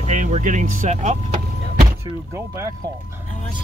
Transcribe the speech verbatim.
and we're getting set up to go back home.